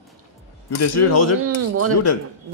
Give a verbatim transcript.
有点石头子，有点。